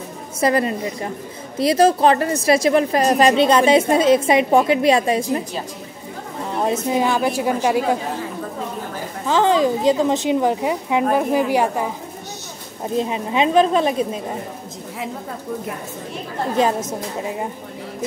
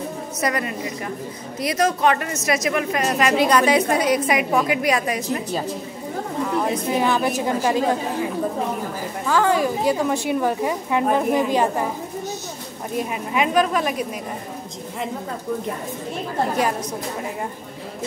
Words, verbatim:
Seven hundred का। तो ये तो कॉटन स्ट्रेचेबल फैब्रिक आता है, इसमें एक साइड पॉकेट भी आता है इसमें, और इसमें यहाँ पे चिकनकारी का हाँ हाँ ये तो मशीन वर्क है, हैंडवर्क में भी आता है। और ये हैंड हैंडवर्क वाला कितने का है? जी हैंडवर्क आपको ग्यारह सौ ग्यारह सौ में पड़ेगा।